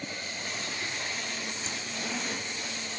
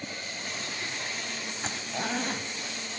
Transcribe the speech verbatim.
(no speech)